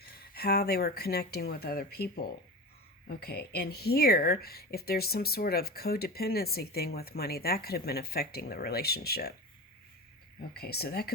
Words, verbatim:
how they were connecting with other people. Okay, and here, if there's some sort of codependency thing with money, that could have been affecting the relationship. Okay, so that could